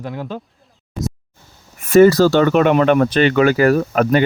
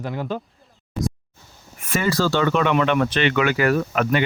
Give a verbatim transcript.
ನನಗಂತೂ ಸೀಡ್ಸು ತೊಡ್ಕೊಡೋ ಮಟ್ಟ ಮಚ್ಚೆ ಗೊಳಿಕೆ ಅದು ಅದನ್ನೇ